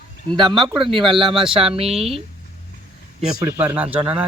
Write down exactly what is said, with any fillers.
இந்த அம்மா கூட நீ வரலாமா சாமி? எப்படி பாரு நான் சொன்னா